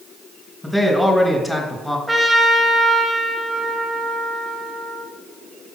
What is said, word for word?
But they had already attacked the pop.